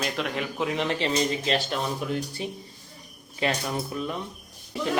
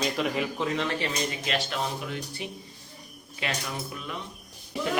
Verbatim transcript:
আমি তোর হেল্প করি না নাকি? আমি এই যে গ্যাসটা অন করে দিচ্ছি, গ্যাস অন করলাম।